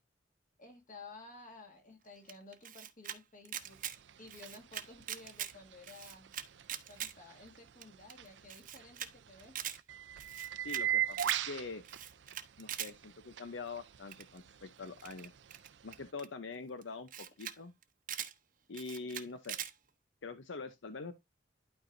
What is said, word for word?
Estaba stalkeando tu perfil de Facebook y vi unas fotos tuyas de cuando era, cuando estaba en secundaria. Qué diferente que te ves. Sí, lo que pasa es que, no sé, siento que he cambiado bastante con respecto a los años. Más que todo también he engordado un poquito. Y no sé, creo que solo eso. Tal vez lo,